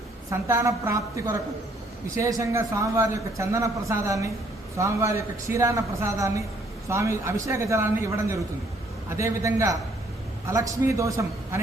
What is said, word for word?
సంతాన ప్రాప్తి కొరకు విశేషంగా స్వామివారి యొక్క చందన ప్రసాదాన్ని, స్వామివారి యొక్క క్షీరాన్న ప్రసాదాన్ని, స్వామి అభిషేక జలాన్ని ఇవ్వడం జరుగుతుంది. అదేవిధంగా అలక్ష్మీ దోషం అనే